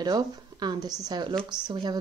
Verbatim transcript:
it up, and this is how it looks. So we have a